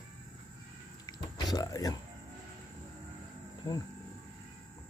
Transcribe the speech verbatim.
Sayang.